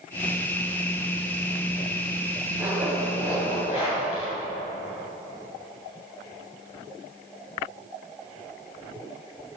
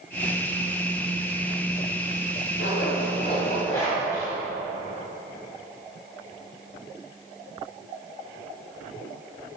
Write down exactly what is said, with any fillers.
(no speech)